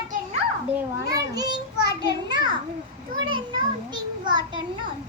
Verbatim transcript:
They want to drink water, no. Student, no drink water, no.